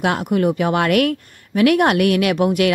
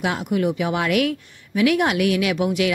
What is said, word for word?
ကအခုလိုပြောပါတယ်။မနေ့ကလေရင်နဲ့ပုံကျဲ